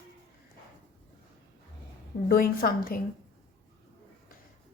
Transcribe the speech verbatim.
doing something.